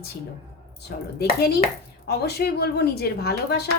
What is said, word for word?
ছিল। চলো দেখে নিই, অবশ্যই বলবো নিজের ভালোবাসা